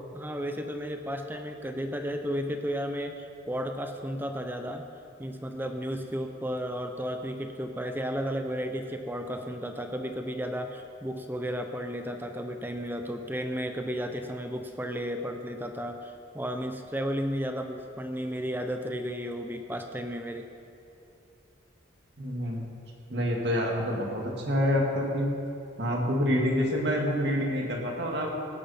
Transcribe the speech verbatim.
हाँ, वैसे तो मेरे पास टाइम में देखा जाए तो वैसे तो यार मैं पॉडकास्ट सुनता था ज़्यादा, मीन्स मतलब न्यूज़ के ऊपर और तो और क्रिकेट के ऊपर, ऐसे अलग अलग वेराइटीज़ के पॉडकास्ट सुनता था। कभी कभी ज़्यादा बुक्स वगैरह पढ़ लेता था, कभी टाइम मिला तो ट्रेन में कभी जाते समय बुक्स पढ़ ले पढ़ लेता था। और मीन्स ट्रैवलिंग में ज़्यादा बुक्स पढ़नी मेरी आदत रह गई है, वो भी पास टाइम में मेरे। हम्म, नहीं ये तो यार मतलब बहुत अच्छा है आपका कि आप बुक रीडिंग, जैसे मैं बुक रीडिंग नहीं कर पाता और आप